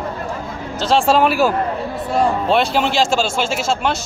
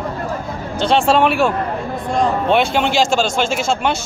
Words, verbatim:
চাচা আসসালামু আলাইকুম। বয়স কেমন কি আসতে পারে? ছয় থেকে সাত মাস।